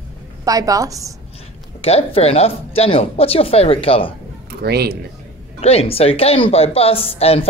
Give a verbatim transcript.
By bus. Okay, fair enough. Daniel, what's your favourite colour? Green. Green. So you came by bus and